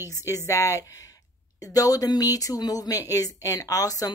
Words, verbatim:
is that though the Me Too movement is an awesome